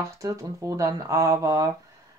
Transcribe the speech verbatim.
und wo dann aber